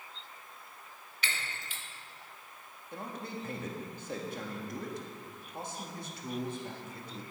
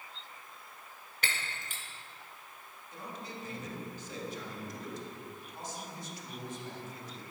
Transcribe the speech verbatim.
Cannot be painted, said Johnny Do It, tossing his tools back into